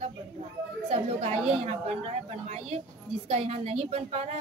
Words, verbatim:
बन रहा है, सब लोग आइए यहाँ बन रहा है, बनवाइए। जिसका यहाँ नहीं बन पा रहा है